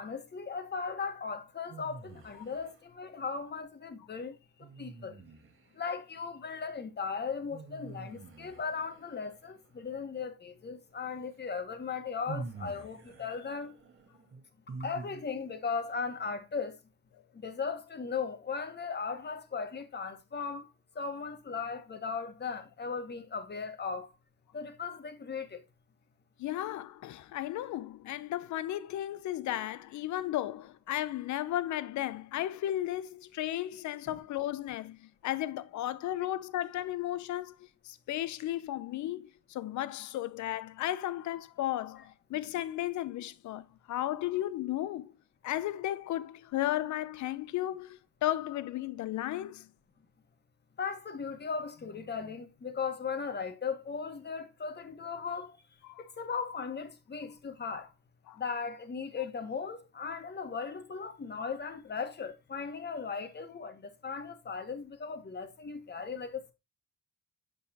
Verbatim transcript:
Honestly, I find that authors often underestimate how much they build to people. Like you build an entire emotional landscape around the lessons hidden in their pages, and if you ever met yours, I hope you tell them everything because an artist deserves to know when their art has quietly transformed someone's life without them ever being aware of the ripples they created. Yeah, I know. And the funny things is that even though I have never met them, I feel this strange sense of closeness as if the author wrote certain emotions specially for me, so much so that I sometimes pause mid sentence and whisper, "How did you know?" As if they could hear my thank you tucked between the lines. That's the beauty of storytelling because when a writer pours their truth into a work, it somehow finds its ways to heart that need it the most. And in a world full of noise and pressure, finding a writer who understands your silence become a blessing you carry like a